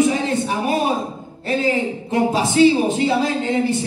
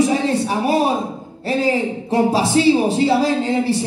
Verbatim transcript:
Él es amor, Él es compasivo, sí, amén, Él es misericordioso.